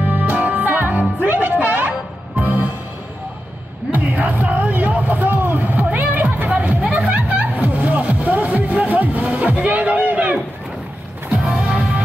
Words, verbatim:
さあついてきて。皆さんようこそ。これより始まる夢のサーカス。それではお楽しみください。白芸ドリーム。